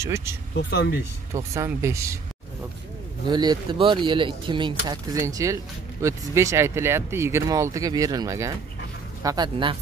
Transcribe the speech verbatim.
uch to'qson besh to'qson besh. nol yetti bor, yili ikki ming sakkizinchi yil, o'ttiz besh aytilyapti, yigirma oltiga berilmagan. Faqat naqd